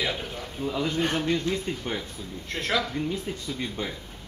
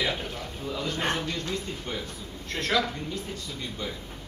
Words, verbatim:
Я туди. Але ж він, він містить Б в собі. Що, що? Він містить в собі Б.